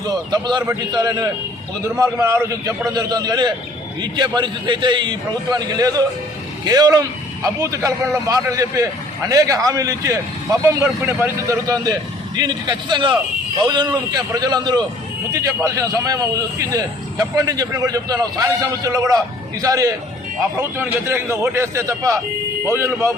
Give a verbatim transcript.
తప్పుదారి పట్టించాలని ఒక దుర్మార్గమైన ఆలోచన చెప్పడం జరుగుతుంది. కానీ ఇచ్చే పరిస్థితి అయితే ఈ ప్రభుత్వానికి లేదు. కేవలం అభూత కల్పనలో మాటలు చెప్పి అనేక హామీలు ఇచ్చి పబ్బం గడుపుకునే పరిస్థితి జరుగుతుంది. దీనికి ఖచ్చితంగా బహుజనులు ముఖ్య ప్రజలందరూ బుద్ధి చెప్పాల్సిన సమయం వచ్చింది. చెప్పండి చెప్పిన కూడా చెప్తున్నాం. స్థానిక సమస్యల్లో కూడా ఈసారి ఆ ప్రభుత్వానికి వ్యతిరేకంగా ఓటేస్తే తప్ప బహుజనులు